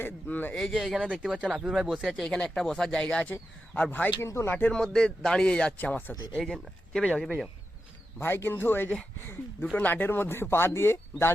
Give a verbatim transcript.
এই যে এখানে দেখতে পাচ্ছেন আফিফ ভাই বসে আছে, এখানে একটা বসার জায়গা আছে। আর ভাই কিন্তু নাটের মধ্যে দাঁড়িয়ে যাচ্ছে আমার সাথে, এই যে চেপে যাও চেপে যাও। ভাই কিন্তু এই যে দুটো নাটের মধ্যে পা দিয়ে দাঁড়িয়ে